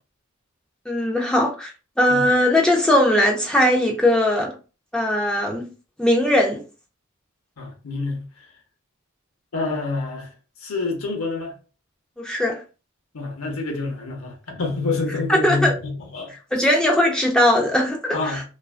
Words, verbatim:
嗯，好，嗯，呃，那这次我们来猜一个呃名人。啊，名人，呃，是中国人吗？不是。啊，那这个就难了哈，不是中国人。我觉得你会知道的。啊，